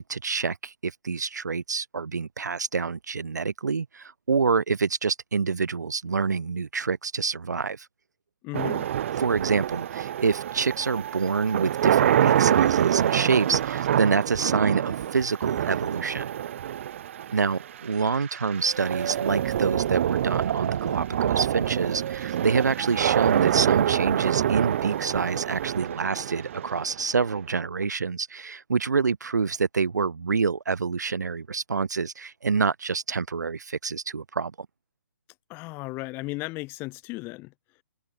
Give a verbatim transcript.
to check if these traits are being passed down genetically or if it's just individuals learning new tricks to survive. Hmm. For example, if chicks are born with different beak sizes and shapes, then that's a sign of physical evolution. Now, long-term studies like those that were done on the Galapagos finches, they have actually shown that some changes in beak size actually lasted across several generations, which really proves that they were real evolutionary responses and not just temporary fixes to a problem. Oh, right. I mean, that makes sense too then.